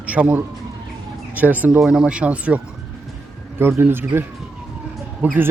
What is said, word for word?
çamur içerisinde oynama şansı yok. Gördüğünüz gibi bu güzel